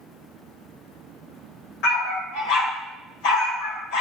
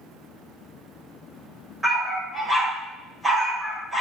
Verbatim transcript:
(no speech)